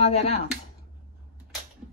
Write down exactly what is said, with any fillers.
Try that out.